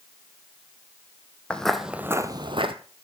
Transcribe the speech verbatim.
(no speech)